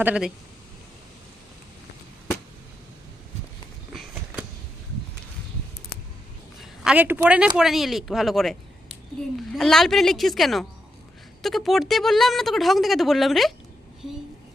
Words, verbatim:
হাতাটা দে। আগে একটু পড়ে নে, পড়ে নিয়ে লিখ ভালো করে। লাল পেনে লিখছিস কেন? তোকে পড়তে বললাম না, তোকে ঢং দেখাতে বললাম রে।